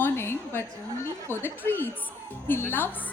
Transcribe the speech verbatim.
morning, but only for the treats. He loves